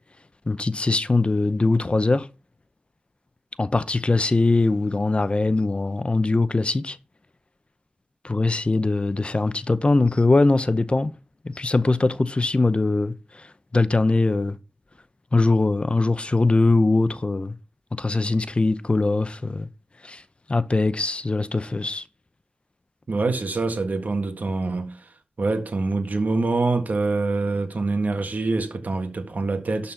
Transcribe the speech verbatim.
Une petite session de deux ou trois heures en partie classée ou en arène ou en en duo classique pour essayer de de faire un petit top un donc heu, ouais, non, ça dépend et puis ça me pose pas trop de soucis moi de d'alterner, heu, un jour, heu, un jour sur deux ou autre, heu, entre Assassin's Creed, Call of, heu, Apex, The Last of Us. Ouais, c'est ça, ça dépend de ton, ouais, ton mood du moment, ta- ton énergie, est-ce que tu as envie de te prendre la tête?